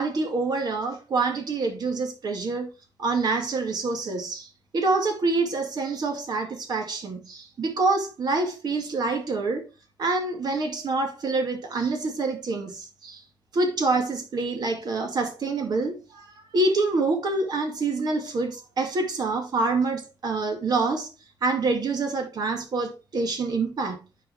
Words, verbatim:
Quality over uh, quantity reduces pressure on natural resources. It also creates a sense of satisfaction because life feels lighter and when it's not filled with unnecessary things. Food choices play like uh, sustainable. Eating local and seasonal foods affects our farmers' uh, loss and reduces our transportation impact.